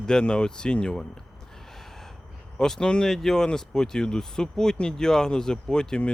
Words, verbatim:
йде на оцінювання. Основні діагнози, потім йдуть супутні діагнози, потім